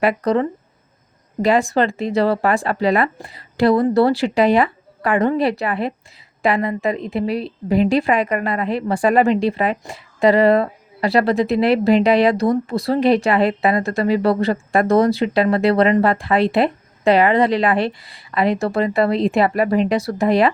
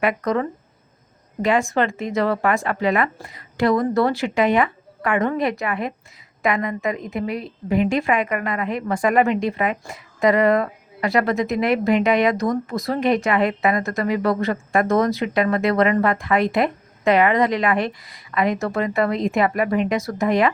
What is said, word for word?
Pack करून गॅसवरती जवळपास आपल्याला ठेवून दोन शिट्ट्या ह्या काढून घ्यायच्या आहेत. त्यानंतर इथे मी भेंडी फ्राय करणार आहे, मसाला भेंडी फ्राय. तर अशा पद्धतीने भेंड्या या धुवून पुसून घ्यायच्या आहेत. त्यानंतर तुम्ही बघू शकता दोन शिट्ट्यांमध्ये वरण भात हा इथे तयार झालेला आहे. आणि तोपर्यंत मी इथे आपल्या भेंड्यासुद्धा या